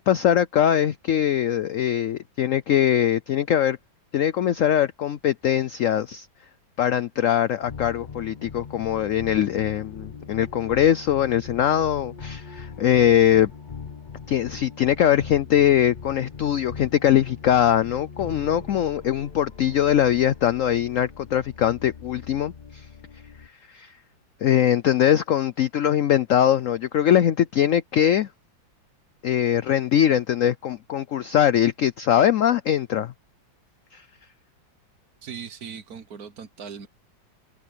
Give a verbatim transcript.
pasar acá es que eh, tiene que, tiene que haber, tiene que comenzar a haber competencias para entrar a cargos políticos como en el, em, en el Congreso, en el Senado. eh, ti- sí, tiene que haber gente con estudios, gente calificada, no, con- no como en un portillo de la vida estando ahí narcotraficante último. Eh, ¿entendés? Con títulos inventados, no. Yo creo que la gente tiene que eh, rendir, ¿entendés? Con- concursar. Y el que sabe más entra. Sí, sí, concuerdo totalmente.